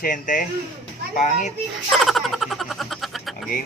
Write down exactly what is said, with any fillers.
Siyente, pangit. Okay.